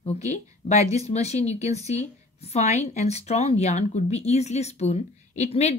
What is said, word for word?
Okay, by this machine you can see fine and strong yarn could be easily spun. It made